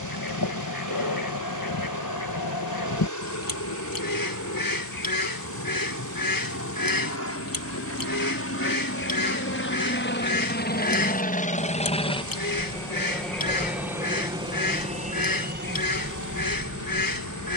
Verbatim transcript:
(no speech)